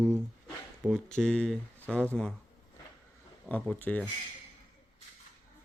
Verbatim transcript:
ਪੋਚੇ ਸਾਰਾ ਸਮਾਨ ਆ ਪੋਚੇ ਆ